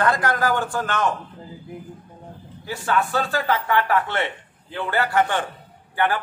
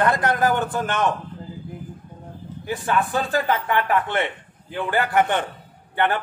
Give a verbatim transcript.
आधार कार्डावरचं नाव हे सासरचं टाका टाकलंय एवढ्या खातर त्यांना